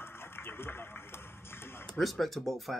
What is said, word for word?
Yeah, we got that one. Respect to both fighters.